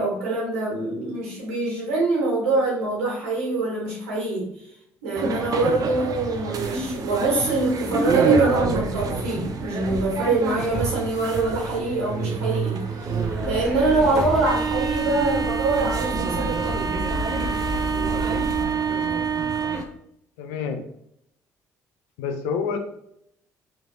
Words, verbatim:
أو الكلام ده م مش بيشغلني موضوع الموضوع حقيقي والّا مش حقيقي، لإن أنا برضه مش بابُص للانتقادات غير أنا من الطرفين، مش بيبقى فارق معايا مثلًا إيه هل هو ده حقيقي أو مش حقيقي، لإن أنا لو هادوّر على الحقيقي ده بادوّر على المسلسل التاني. تمام، بس هو